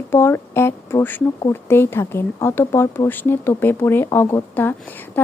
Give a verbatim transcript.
পর এক প্রশ্ন করতেই থাকেন। অতঃপর প্রশ্নে তোপে পড়ে অগত্যা